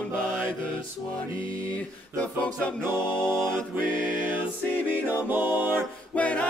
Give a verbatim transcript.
by the Swanee. The folks up north will see me no more when I